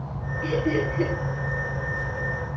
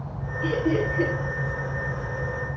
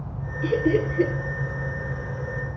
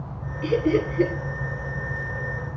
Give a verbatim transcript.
(no speech)